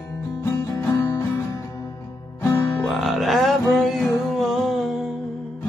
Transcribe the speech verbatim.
whatever you want.